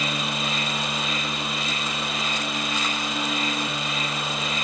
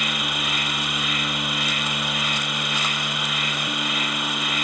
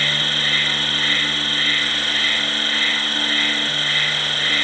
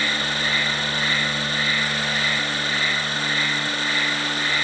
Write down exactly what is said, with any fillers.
(no speech)